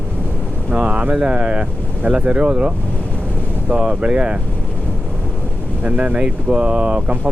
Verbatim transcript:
ಆಮೇಲೆ ಎಲ್ಲ ಸರಿ ಹೋದರು. ಸೊ ಬೆಳಗ್ಗೆ ನಿನ್ನೆ ನೈಟ್ ಕನ್ಫರ್ಮ್